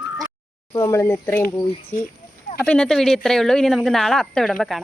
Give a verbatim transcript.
അപ്പോൾ നമ്മളിന്ന് ഇത്രയും പോയിച്ച്. അപ്പോൾ ഇന്നത്തെ വീഡിയോ ഇത്രയേ ഉള്ളൂ. ഇനി നമുക്ക് നാളെ അത്ത വിടുമ്പോൾ കാണാം.